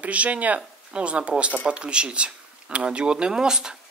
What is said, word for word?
Напряжение нужно просто подключить диодный мост.